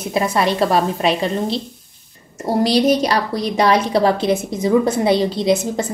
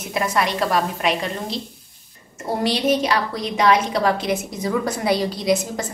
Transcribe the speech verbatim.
इसी तरह सारे कबाब में फ्राई कर लूँगी। तो उम्मीद है कि आपको ये दाल के कबाब की रेसिपी ज़रूर पसंद आई होगी। रेसिपी पसंद